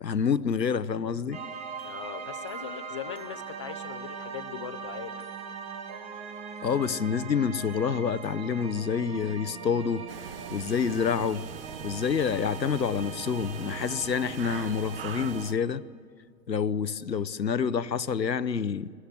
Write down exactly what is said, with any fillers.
هنموت من غيرها، فاهم قصدي؟ اه بس عايز اقول لك زمان الناس كانت عايشه من غير الحاجات دي برضه عادي. اه بس الناس دي من صغرها بقى اتعلموا ازاي يصطادوا وازاي يزرعوا وازاي يعتمدوا على نفسهم. انا حاسس يعني احنا مرفهين بزيادة. لو لو السيناريو ده حصل يعني